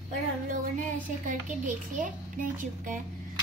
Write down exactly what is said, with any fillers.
और हम लोगों ने ऐसे करके देख लिया, नहीं चिपका है।